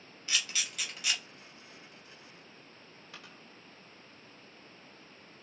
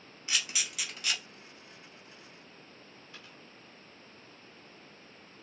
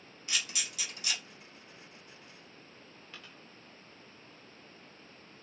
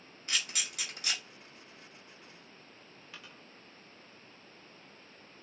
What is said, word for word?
(no speech)